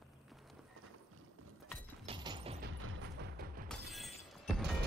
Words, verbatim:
(no speech)